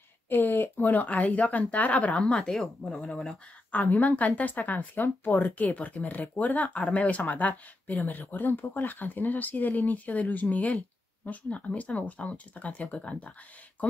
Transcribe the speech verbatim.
Eh, bueno, ha ido a cantar Abraham Mateo. Bueno, bueno, bueno. A mí me encanta esta canción. ¿Por qué? Porque me recuerda, ahora me vais a matar, pero me recuerda un poco a las canciones así del inicio de Luis Miguel. ¿No suena? A mí esta me gusta mucho, esta canción que canta. ¿Cómo